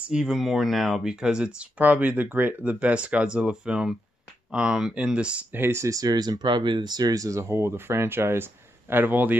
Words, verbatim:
even more now because it's probably the great, the best Godzilla film um, in this Heisei series and probably the series as a whole, the franchise, out of all the